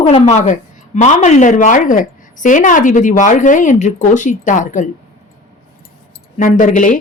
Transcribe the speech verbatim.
குதூகலமாக மாமல்லர் வாழ்க, சேனாதிபதி வாழ்க என்று கோஷித்தார்கள். நண்பர்களே,